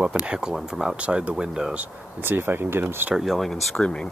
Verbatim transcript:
up and heckle him from outside the windows and see if I can get him to start yelling and screaming.